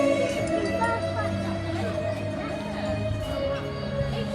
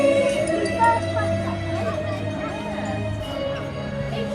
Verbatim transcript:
(no speech)